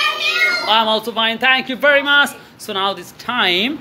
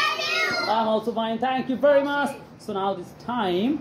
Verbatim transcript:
I'm also fine. Thank you very much. So now this time